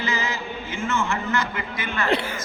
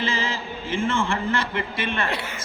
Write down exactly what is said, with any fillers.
ಇನ್ನೂ ಹಣ್ಣ ಬಿಟ್ಟಿಲ್ಲ.